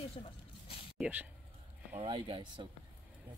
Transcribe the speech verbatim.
Here. Alright guys, so